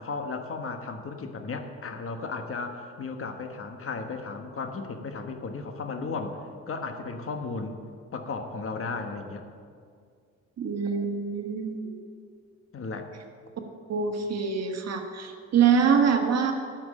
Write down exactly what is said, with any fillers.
เข้าแล้วเข้ามาทำธุรกิจแบบเนี้ยอ่ะเราก็อาจจะมีโอกาสไปถามไทยไปถามความคิดเห็นไปถามเหตุผลที่เขาเข้ามาร่วมก็อาจจะเป็นข้อมูลประกอบของเราได้อะไรเงี้ยอืมนั่นแหละโอเคค่ะแล้วแบบว่า